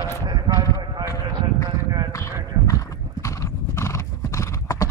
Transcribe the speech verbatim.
thirty-five point five percent money to answer.